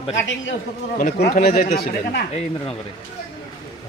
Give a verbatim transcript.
মানে কোনখানে যাইতেছিলেন? এই ইন্দ্রনগরে।